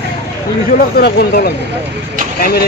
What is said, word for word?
তিনশো লাখ টাকা কোনটা লাগবে ক্যামেরা